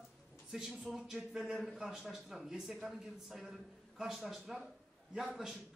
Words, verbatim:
seçim sonuç cetvellerini karşılaştıran, Y S K'nın girdi sayılarını karşılaştıran yaklaşık